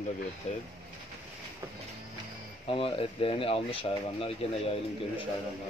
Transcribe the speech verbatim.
verdi. Ama etlerini almış hayvanlar, gene yayılım görmüş hayvanlar.